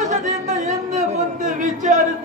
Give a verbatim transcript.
ವಿಚಾರ